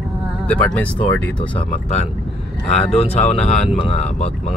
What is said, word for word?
uh, department store dito sa Mactan. Uh, doon sa unahan, mga about mga